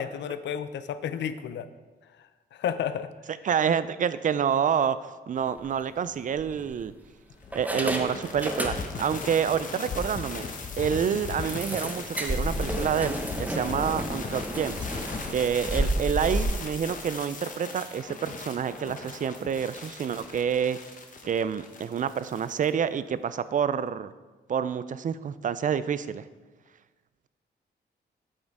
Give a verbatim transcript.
a este no le puede gustar esa película. Sé que hay gente que, que no, no, no le consigue el, el humor a su película. Aunque ahorita recordándome, él, a mí me dijeron mucho que viera una película de él que se llama Uncut Gems. Que él, él ahí me dijeron que no interpreta ese personaje que él hace siempre gracioso, sino que, que es una persona seria y que pasa por, por muchas circunstancias difíciles.